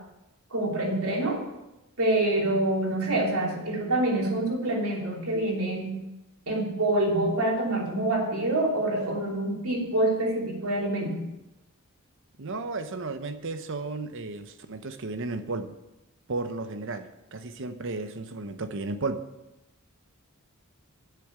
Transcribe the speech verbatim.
como preentreno, pero no sé, o sea, eso eso también es un suplemento que viene en polvo para tomar como batido o, re- o en un tipo específico de alimento. No, eso normalmente son eh, suplementos que vienen en polvo, por lo general. Casi siempre es un suplemento que viene en polvo.